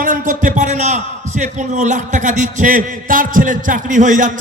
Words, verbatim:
বানান করতে পারে না, সে পনেরো লাখ টাকা দিচ্ছে, তার ছেলের চাকরি হয়ে যাচ্ছে।